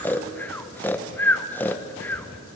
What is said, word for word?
(no speech)